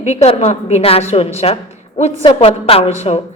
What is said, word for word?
विकर्म विनाश हुन्छ, उच्च पद पाउँछौ।